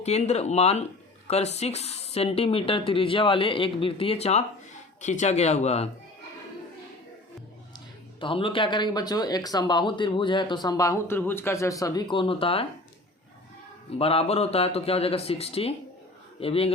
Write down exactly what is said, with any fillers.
केंद्र मानकर six centimetre त्रिज्या वाले एक वृत्तीय चाप खींचा गया हुआ है। तो हम लोग क्या करेंगे बच्चों, एक समबाहु त्रिभुज है, तो समबाहु त्रिभुज का जब सभी कोण होता है बराबर होता है तो क्या हो जाएगा सिक्सटी, ए बी